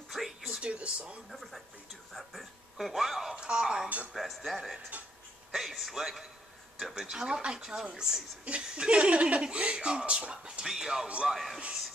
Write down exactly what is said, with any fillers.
Please. Just do this song. You never let me do that bit. Well, uh-huh. I'm the best at it. Hey, Slick. Da Vinci's I want my clothes. We are the Alliance.